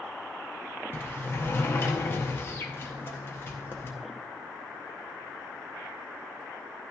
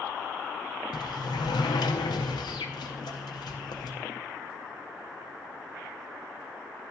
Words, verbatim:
(no speech)